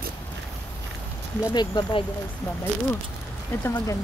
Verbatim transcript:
Lamig, bye-bye guys. Bye-bye. Oh, ito maganda.